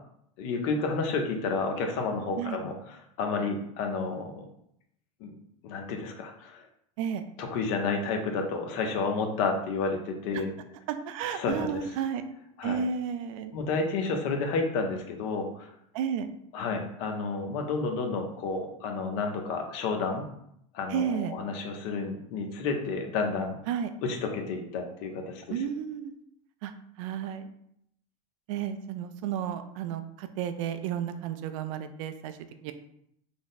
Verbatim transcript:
ゆくゆく話を聞いたら、お客様の方ええ。からも、あまり、あの、ん、なんて言うんですか、ええ。得意じゃないタイプだと最初は思ったって言われてて、そうなんでああ、す。はい。えはい。え。もう第一印象それで入ったんですけど、ええ。はい、あの、ま、どんどんどんどん、こう、あの、何度か商談、あえの、おえ。話をするにつれて、だんだんはい。打ち解けていったっていう形うーです。ん。あ、はい。ええ、じゃ、あの、その、あの、過程でいろんな感情が生まれて、最終的に